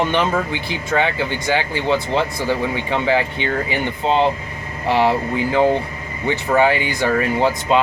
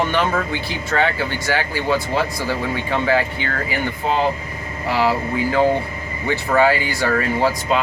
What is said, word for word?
numbered. We keep track of exactly what's what so that when we come back here in the fall, uh, we know which varieties are in what spot.